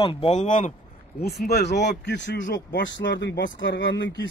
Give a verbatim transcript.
Балуанов, осындай жауапкершілігі жоқ басшылардың басқарғанның